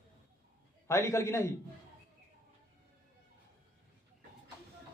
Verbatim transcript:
हाय लिखल कि नहीं?